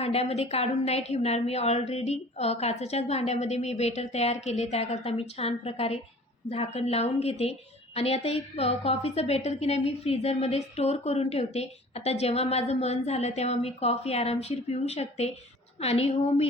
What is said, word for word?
भांड्यामध्ये काढून नाही ठेवणार मी. ऑलरेडी काचेच्याच भांड्यामध्ये मी बेटर तयार केले. त्याकरता मी छान प्रकारे झाकण लावून घेते. आणि आता एक कॉफीचं बेटर की नाही मी फ्रीजरमध्ये स्टोर करून ठेवते. आता जेव्हा माझं मन झालं तेव्हा मी कॉफी आरामशीर पिऊ शकते. आणि हो, मी